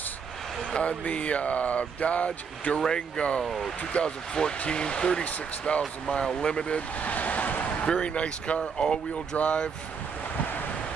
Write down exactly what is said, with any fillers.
on the uh, Dodge Durango twenty fourteen, thirty-six thousand mile limited. Very nice car, all-wheel drive.